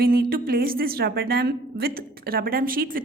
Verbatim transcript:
We need to place this rubber dam with rubber dam sheet with